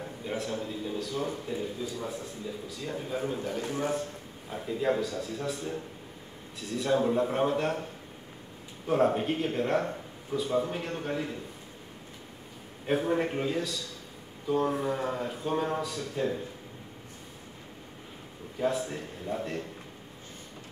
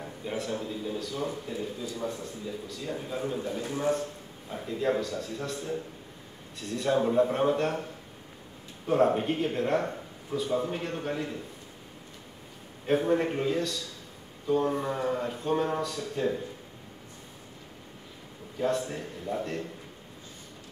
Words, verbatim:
περάσαμε τη Λεμεσό, τελευταίως ήμασταν στη Λευκοσία και κάνουμε τα μέλη μας, αρκετοί από εσάς είσαστε. Συζήτησαμε πολλά πράγματα. Τώρα, από εκεί και πέρα, προσπαθούμε για το καλύτερο. Έχουμε εκλογές τον ερχόμενο Σεπτέμβριο. Το πιάστε, ελάτε.